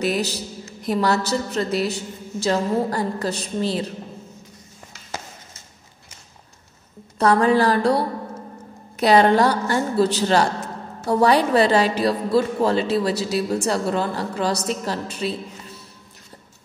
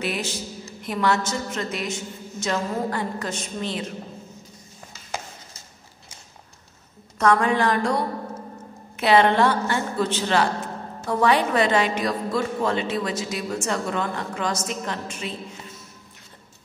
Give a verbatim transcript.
Pradesh, Himachal Pradesh, Jammu and Kashmir. Tamil Nadu, Kerala and Gujarat. A wide variety of good quality vegetables are grown across the country.